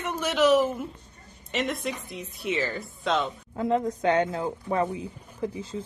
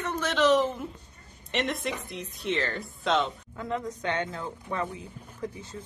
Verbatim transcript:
a little in the sixties here. So another sad note while we put these shoes